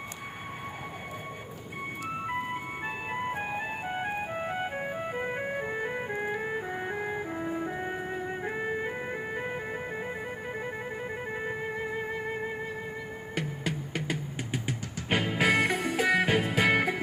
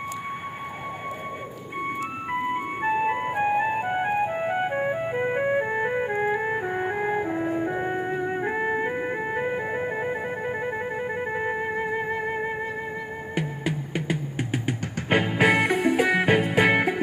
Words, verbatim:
(no speech)